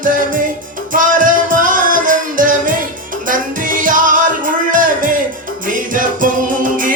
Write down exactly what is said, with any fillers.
பரமானந்தமே பரமானந்தமே நன்றியால் உள்ளமே மிக பொங்கி